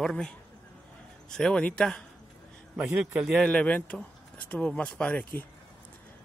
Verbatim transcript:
enorme, se ve bonita. Imagino que el día del evento estuvo más padre aquí.